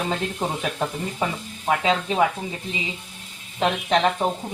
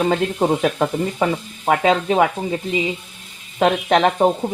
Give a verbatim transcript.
मध्ये बी करू शकता तुम्ही, पण पाट्यावर जी वाटून घेतली तर त्याला चव खूप